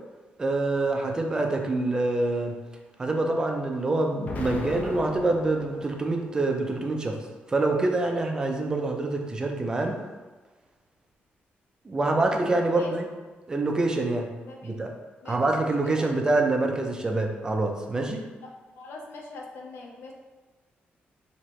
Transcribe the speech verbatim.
آه، هتبقى تكل آه، هتبقى طبعا اللي هو مجاني، وهتبقى ب تلتمية ب تلتمية شخص. فلو كده يعني احنا عايزين برضه حضرتك تشاركي معانا، وهبعت لك يعني برضه اللوكيشن يعني بتاع هبعت لك اللوكيشن بتاع مركز الشباب على الواتس، ماشي؟ خلاص ماشي، هستناك.